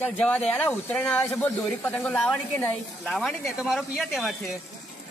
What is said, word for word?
चल जवा दे यार, उतरायण આવે છે, બોલ દોરી પતંગો લાવવાની કે નહીં? લાવવાની ને, તો મારો પિયા તહેવાર છે.